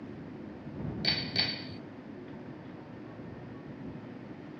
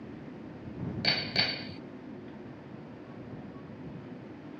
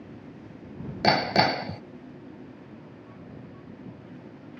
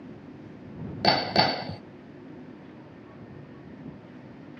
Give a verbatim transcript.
(no speech)